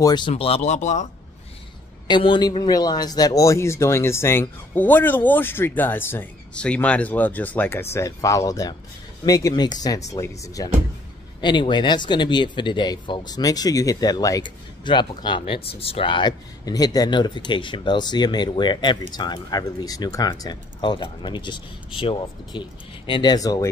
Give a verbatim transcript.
or some blah blah blah, and won't even realize that all he's doing is saying, well, what are the Wall Street guys saying? So you might as well just, like I said, follow them. Make it make sense, ladies and gentlemen. Anyway, that's going to be it for today, folks. Make sure you hit that like, drop a comment, subscribe, and hit that notification bell so you're made aware every time I release new content. Hold on, let me just show off the key. And as always,